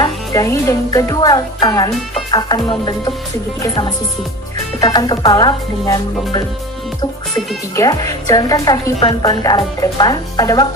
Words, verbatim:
dahi dan kedua tangan akan membentuk segitiga sama sisi. Letakkan kepala dengan membentuk segitiga, jalankan kaki pelan-pelan ke arah depan. Pada waktu